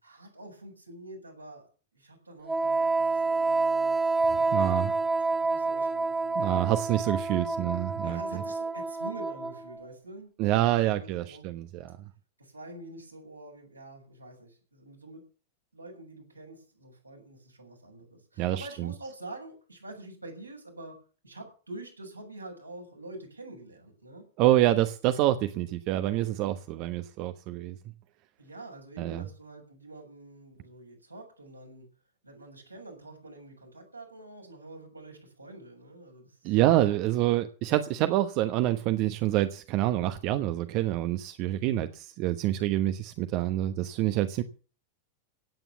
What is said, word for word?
Hat auch funktioniert, aber ich habe dann halt Ah. Ah, hast du nicht so gefühlt, ne? Ja, Ja, es hat okay. sich so erzwungen angefühlt, weißt du? Ja, ja, okay, das Und stimmt, ja. das war irgendwie nicht so: „Oh, wir“ ja, ich weiß nicht. So so mit Leuten, die du kennst, so Freunden, ist es schon was anderes. Ja, das Aber ich muss auch stimmt. sagen, ich weiß nicht, wie's bei dir ist, aber ich habe durch das Hobby halt auch Leute kennengelernt, ne? Oh ja, das das auch definitiv. Ja, bei mir ist es auch so. Bei mir ist es auch so gewesen. Ja, also Ja, eben, ja. dass du halt mit jemandem so je zockt und dann lernt man sich kennen, dann tauscht man irgendwie Kontaktdaten aus und auf einmal wird man echte Freunde, ne? Also, das Ja, also, ich hatte ich habe auch so einen Online-Freund, den ich schon seit, keine Ahnung, acht Jahren oder so kenne und wir reden halt, äh, ziemlich regelmäßig miteinander. Das finde ich halt ziem